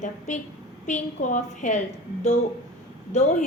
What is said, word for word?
the pink of health, though though